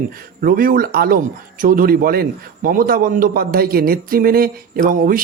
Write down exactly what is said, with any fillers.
রবিউল আলম চৌধুরী বলেন, মমতা বন্দ্যোপাধ্যায়কে নেত্রী মেনে এবং অভিষেক